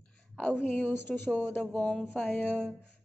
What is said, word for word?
How he used to show the warm fire